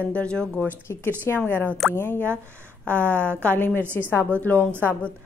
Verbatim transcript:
अंदर जो गोश्त की किरचियाँ वगैरह होती हैं या आ, काली मिर्ची साबुत, लौंग साबुत,